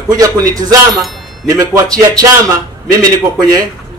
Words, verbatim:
kuja kunitizama, nimekuachia chama, mimi niko kwenye